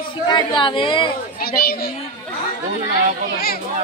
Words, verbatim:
শিকার যাবে